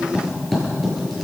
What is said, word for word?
(no speech)